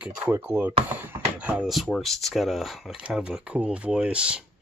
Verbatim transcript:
a quick look at how this works. It's got a, a kind of a cool voice.